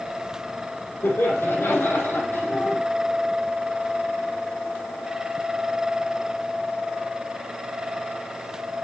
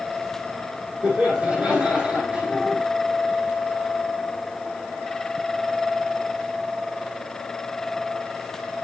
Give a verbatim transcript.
(no speech)